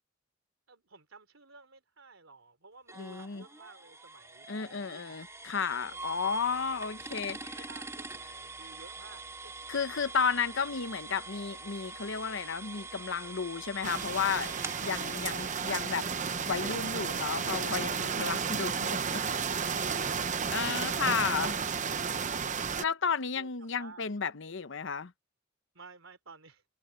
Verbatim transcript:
เออ ผมจำชื่อเรื่องไม่ได้หรอก เพราะว่ามัอนหลายเรื่องืม มากเลยสมัยอืก่อนน่ะ อ ๆ ๆ ค่ะ อ๋อ โอเค จำไม่ได้ว่าเรื่องอะไร ดูเยอะมาก คือ คือตอนนั้นก็มีเหมือนกับมี มี เขาเรียกว่าอะไรนะ มีกำลังดูใช่ไหมคะ? เพราะว่ายัง ยัง ยังแบบวัยรุ่นอยู่เนาะ ก็ ก็ยังมีพลังดู อา ค่ะ แล้วตอนนี้ยัง ยังใชเป็่ นแบบนี้อีกไหมคะ? ไม่ ๆ ตอน นี้